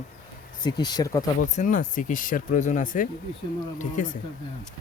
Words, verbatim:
চিকিৎসার কথা বলছেন না, চিকিৎসার প্রয়োজন আছে, ঠিক আছে।